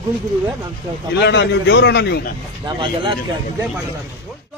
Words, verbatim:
ಗುರುಗುರುವೆ ನಾನು ಇಲ್ಲ ನೀವು ದೇವರಣ್ಣ ನೀವು ನಾವು ಅದೆಲ್ಲ ಇದೇ ಮಾಡಲ್ಲ.